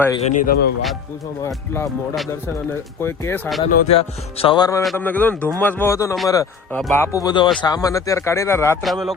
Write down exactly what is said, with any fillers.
ભાઈ એની તમે વાત પૂછોમાં આટલા મોડા દર્શન અને કોઈ કે સાડા નવ થયા. સવારમાં મેં તમને કીધું ને ધુમ્મસ બહુ હતું ને અમારે બાપુ બધો સામાન અત્યારે કાઢી રાત્રે અમે લોકો